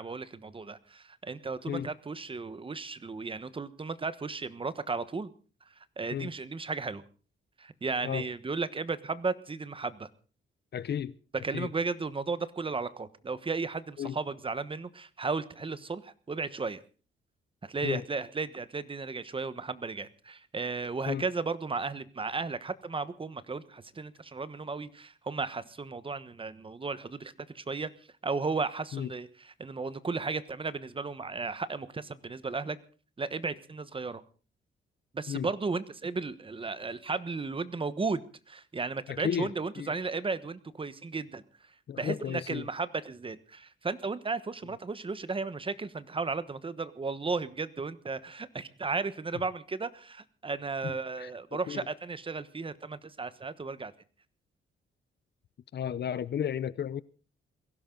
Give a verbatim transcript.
بقول لك الموضوع ده. انت طول ما انت مم. قاعد في وش وش يعني طول طول ما انت قاعد في وش مراتك على طول، آه، دي مم. مش دي مش حاجه حلوه. اه، يعني بيقول لك ابعد حبه تزيد المحبه. اكيد بكلمك اكيد. بجد، والموضوع ده في كل العلاقات. لو في اي حد من مم. صحابك زعلان منه، حاول تحل الصلح وابعد شويه. هتلاقي مم. هتلاقي هتلاقي هتلاقي الدنيا رجعت شويه والمحبه رجعت. آه، مم. وهكذا برضو مع اهل مع اهلك، حتى مع ابوك وامك. لو انت حسيت ان انت عشان قريب منهم قوي، هم حسوا الموضوع ان الموضوع الحدود اختفت شويه، او هو حسوا ان مم. ان الموضوع- ان كل حاجه بتعملها بالنسبه لهم آه، حق مكتسب بالنسبه لاهلك، لا ابعد سنه صغيره. بس مم. برضو وانت سايب ال- ال- الحبل الود موجود. يعني ما تبعدش وانت اكيد وانتوا اكيد. زعلانين، لا ابعد وانتوا كويسين جدا، احنا بحيث انك كويسين. المحبه تزداد. فانت وانت قاعد في وش مراتك، وش الوش ده هيعمل مشاكل. فانت حاول على قد ما تقدر، والله بجد. وانت اكيد عارف ان انا بعمل كده. انا بروح شقه تانية اشتغل فيها ثمانية تسعة ساعات وبرجع تاني. اه، لا ربنا يعينك.